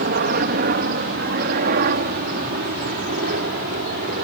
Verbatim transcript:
(no speech)